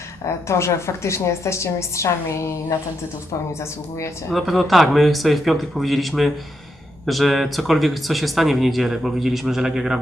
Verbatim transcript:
to, że faktycznie jesteście mistrzami i na ten tytuł w pełni zasługujecie? No na pewno tak. My sobie w piątek powiedzieliśmy, że cokolwiek co się stanie w niedzielę, bo widzieliśmy, że Legia gra